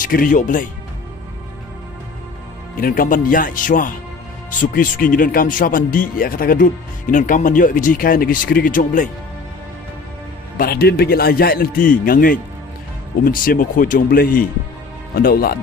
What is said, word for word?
Skriyo blay. Inan kamban ya shwa. Suki-suki nginan kam shwa pandi ya kata gadut. Inan kamban yo gaji kaya nagi skri gejong blay. Baradin pegil ayat nanti ngangai. Umen siya mo ko jong blay hi. Anda ulat